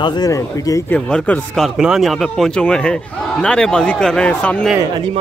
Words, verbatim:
हाजिर हैं पीटीआई के वर्कर्स कारकुनान यहाँ पे पहुँचे हुए हैं, नारेबाजी कर रहे हैं। सामने अलीमा